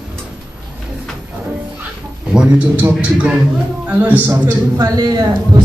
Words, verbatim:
I want you to talk to God this afternoon.